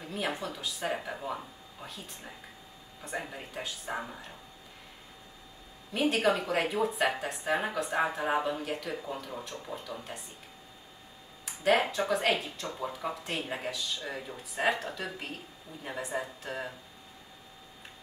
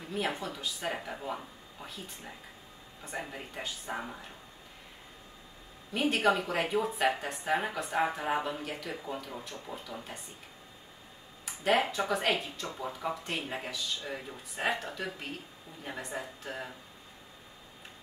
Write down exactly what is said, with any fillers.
hogy milyen fontos szerepe van a hitnek az emberi test számára. Mindig, amikor egy gyógyszert tesztelnek, azt általában ugye több kontrollcsoporton teszik. De csak az egyik csoport kap tényleges gyógyszert, a többi úgynevezett